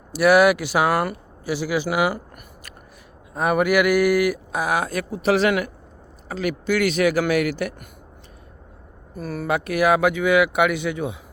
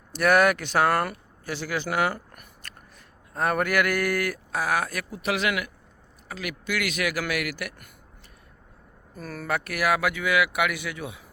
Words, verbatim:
જય કિસાન, જય શ્રી કૃષ્ણ. આ વરિયાળી આ એક ઉથલ છે ને આટલી પીળી છે ગમે એ રીતે, બાકી આ બાજુ એ કાળી છે. જો